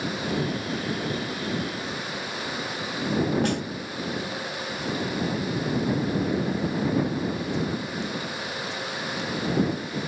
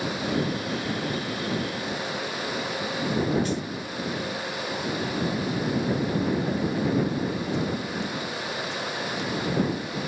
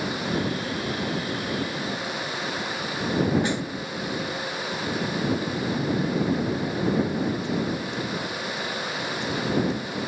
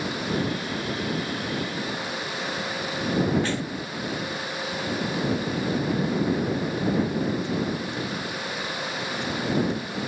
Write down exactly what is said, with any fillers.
(no speech)